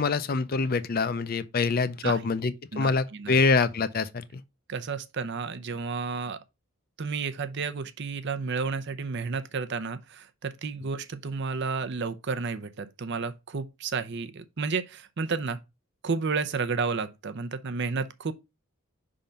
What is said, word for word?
तुम्हाला समतोल भेटला म्हणजे पहिल्याच नाही. जॉबमध्ये की तुम्हाला नक्की, वेळ नक्की. लागला त्यासाठी? कसं असतं ना, जेव्हा तुम्ही एखाद्या गोष्टीला मिळवण्यासाठी मेहनत करता ना, तर ती गोष्ट तुम्हाला लवकर नाही भेटत. तुम्हाला खूप काही म्हणजे म्हणतात ना, खूप वेळेस रगडावं लागतं. म्हणतात ना, मेहनत खूप